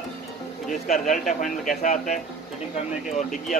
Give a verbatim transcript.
जो इसका रिजल्ट है फाइनल कैसा आता है फिटिंग करने के, और डिग्गी